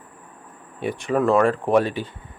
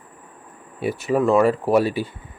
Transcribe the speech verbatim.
এই ছিল নড়ের কোয়ালিটি।